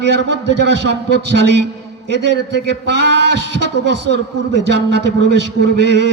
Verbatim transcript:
দুনিয়ার মধ্যে যারা সম্পদশালী এদের থেকে পাঁচশত বছর পূর্বে জান্নাতে প্রবেশ করবে।